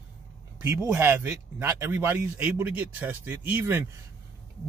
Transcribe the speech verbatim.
People have it. Not everybody's able to get tested. Even